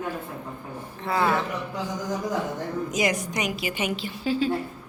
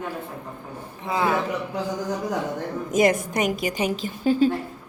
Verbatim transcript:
हां yes thank you thank you